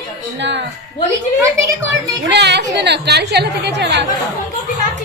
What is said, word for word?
না বলি থেকে করলে উনি আসবে না কার চালা থেকে চলা